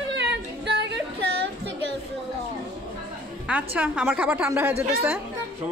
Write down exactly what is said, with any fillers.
আচ্ছা আমার খাবার ঠান্ডা হয়ে যেতেছে।